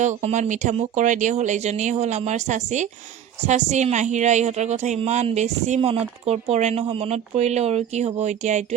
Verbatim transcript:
অকণমান মিঠা মুখ কৰাই দিয়া হ'ল। এইজনীয়ে হ'ল আমাৰ চাচি চাচি মাহিৰা। ইহঁতৰ কথা ইমান বেছি মনত পৰে নহয়, মনত পৰিলে আৰু কি হ'ব এতিয়া। এইটোৱে